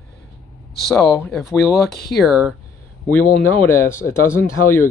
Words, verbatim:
So if we look here, we will notice it doesn't tell you